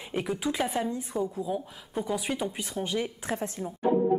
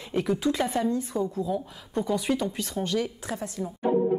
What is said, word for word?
et que toute la famille soit au courant pour qu'ensuite on puisse ranger très facilement.